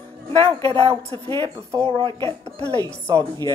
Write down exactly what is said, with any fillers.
Now get out of here before I get the police on you.